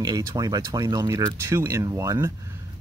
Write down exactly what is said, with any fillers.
a twenty by twenty millimeter two in one